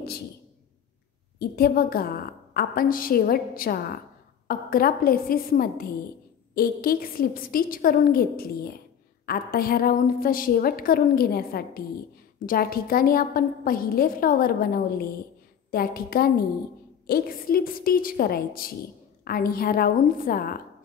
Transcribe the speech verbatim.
इथे बघा आपण शेवटच्या अकरा प्लेसेसमध्ये एक एक स्लिप स्टिच करून घेतली आहे। आता ह्या राऊंडचा शेवट करून घेण्यासाठी ज्या ठिकाणी आपण पहिले फ्लॉवर बनवले त्या ठिकाणी एक स्लिप स्टिच करायची आणि ह्या राऊंडचा